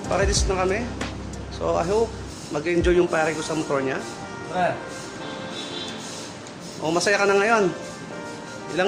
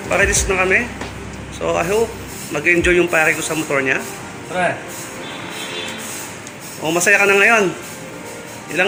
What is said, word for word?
Pakilis na kami. So I hope mag-enjoy yung pare ko sa motor niya. Tara. O, masaya ka na ngayon. Ilang